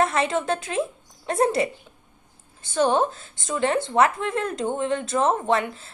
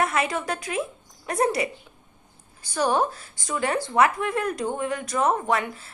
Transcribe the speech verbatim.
the height of the tree, isn't it? So students, what we will do, we will draw one